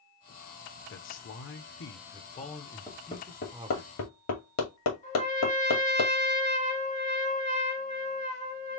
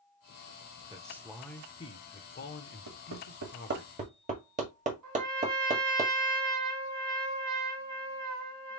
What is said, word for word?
that sly thief had fallen into deepest poverty.